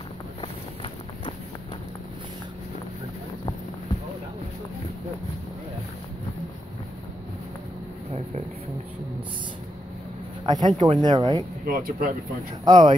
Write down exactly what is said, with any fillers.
Private functions. I can't go in there, right? No, it's a private function. Oh, I